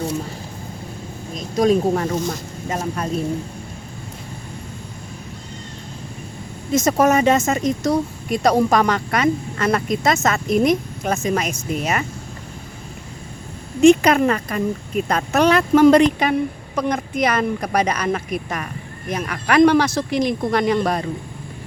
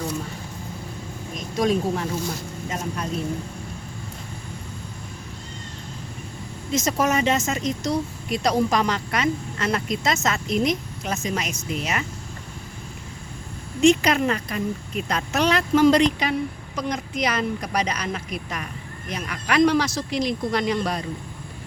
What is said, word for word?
rumah, yaitu lingkungan rumah dalam hal ini. Di sekolah dasar itu kita umpamakan anak kita saat ini kelas lima S D ya. Dikarenakan kita telat memberikan pengertian kepada anak kita yang akan memasuki lingkungan yang baru.